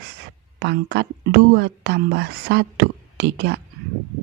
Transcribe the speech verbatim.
pangkat dua tambah satu, tiga.